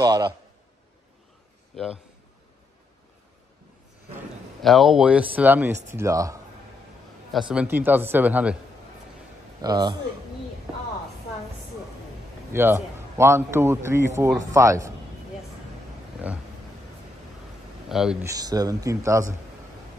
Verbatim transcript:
Agora. Ja. Evo je sedemnaest hiljada. Ja, seventeen thousand seven hundred. Uh, yeah. One, two, three, four, five. Yes. Yeah. Uh, seventeen thousand.